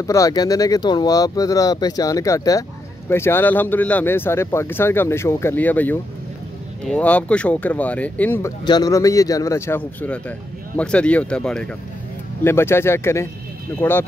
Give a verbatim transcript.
भरा कहते हैं कि थोड़ा आप जरा पहचान घट है। पहचान अल्हम्दुलिल्लाह हमें सारे पाकिस्तान का हमने शो कर लिया भाइयों, तो आपको शो करवा रहे हैं। इन जानवरों में ये जानवर अच्छा खूबसूरत है, मकसद ये होता है बाड़े का। ले बच्चा चेक करें, नकोड़ा